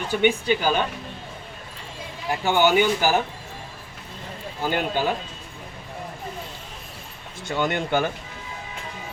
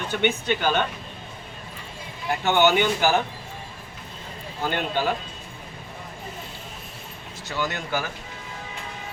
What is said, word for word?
হচ্ছে মিষ্টি কালার, একটা হবে onion colour, onion colour onion colour